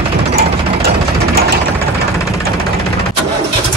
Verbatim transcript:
(no speech)